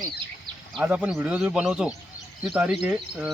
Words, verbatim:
आज आपण व्हिडिओ जो बनवतो ती तारीख आहे